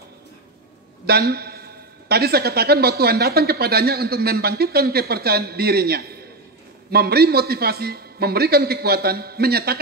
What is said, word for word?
Dan tadi saya katakan bahwa Tuhan datang kepadanya untuk membangkitkan kepercayaan dirinya, memberi motivasi, memberikan kekuatan, menyatakan